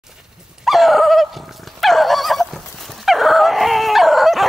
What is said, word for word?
(no speech)